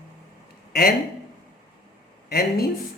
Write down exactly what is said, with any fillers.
N, N means